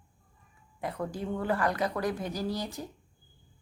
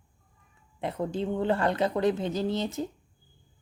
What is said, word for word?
দেখো ডিমগুলো হালকা করে ভেজে নিয়েছি।